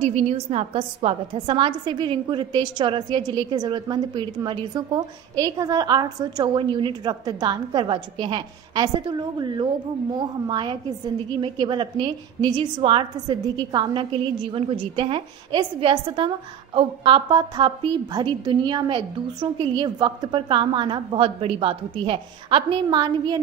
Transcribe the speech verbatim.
TV news में आपका स्वागत है। समाज सेवी रिंकू रितेश चौरसिया जिले के जरूरतमंद पीड़ित मरीजों को एक हजार आठ सौ चौवन यूनिट रक्तदान करवा चुके हैं। ऐसे तो लोग लोभ मोह माया की जिंदगी में केवल अपने निजी स्वार्थ सिद्धि की कामना के लिए जीवन को जीते हैं। इस व्यस्ततम आपाथापी भरी दुनिया में दूसरों के लिए वक्त पर काम आना बहुत बड़ी बात होती है। अपने मानवीय